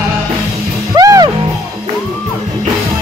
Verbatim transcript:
(no speech)